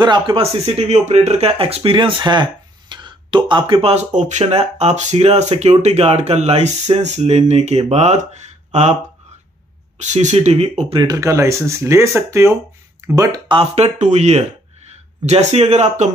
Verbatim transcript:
अगर आपके पास CCTV operator का एक्सपीरियंस है तो आपके पास ऑप्शन है, आप सीरा सिक्योरिटी गार्ड का लाइसेंस लेने के बाद आप सीसीटीवी ऑपरेटर का लाइसेंस ले सकते हो, बट आफ्टर टू ईयर। जैसे अगर आप